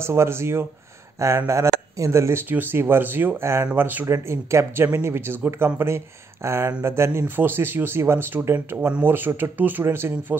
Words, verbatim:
VerSeo, and another in the list you see VerSeo, and one student in Capgemini, which is good company, and then Infosys you see one student, one more student, so two students in Infosys.